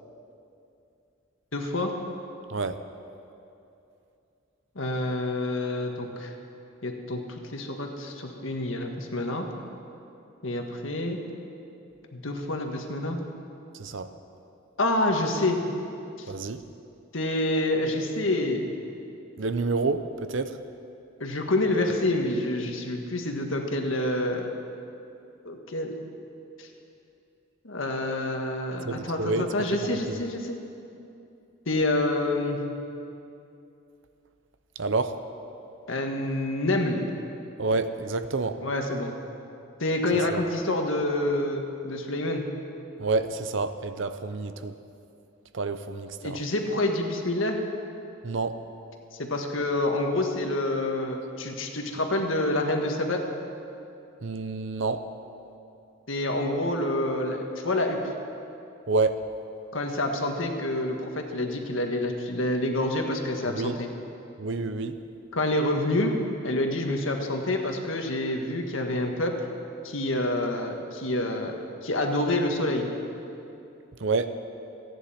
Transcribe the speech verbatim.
Deux fois. Ouais. Euh, donc, il y a dans toutes les sourates, sauf une, il y a la basmala. Et après, deux fois la basmala. C'est ça. Ah, je sais. Vas-y. C'est... Je sais. Le numéro, peut-être? Je connais le verset, mais je, je sais plus c'est de- dans quel... euh, dans quel... Euh... Ça va te Attends, attends, trouver, attends, ça attends, va te je sais, je trouver. sais, je sais. C'est... Euh... Alors? Un Neml. Ouais, exactement. Ouais, c'est bon. C'est quand C'est il ça. raconte l'histoire de, de Sulayman. Ouais, c'est ça. Et de la fourmi et tout. Qui parlait aux fourmis, Et et tu cetera. sais pourquoi il dit Bismillah? Non. C'est parce que, en gros, c'est le. Tu, tu, tu te rappelles de la reine de Saba? Non. C'est en gros le. la- Tu vois la huppe. Ouais. Quand elle s'est absentée, que le prophète il a dit qu'il allait la- il allait l'égorger parce qu'elle s'est Oui. absentée. Oui, oui, oui. Quand elle est revenue, elle lui a dit je me suis absentée parce que j'ai vu qu'il y avait un peuple qui, euh, qui, euh, qui adorait le soleil. Ouais.